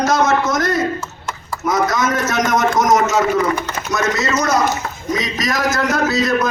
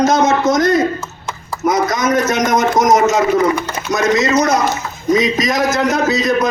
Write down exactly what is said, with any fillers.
జెండా పట్టుకొని మా కాంగ్రెస్ జెండా పట్టుకొని ఓట్లాడుతున్నాం. మరి మీరు కూడా మీ టీఆర్ఎస్ జెండా బీజేపీ